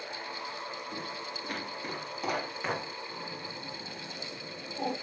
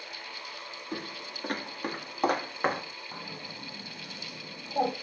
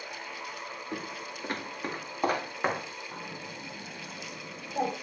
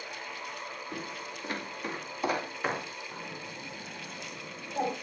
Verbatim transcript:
(no speech)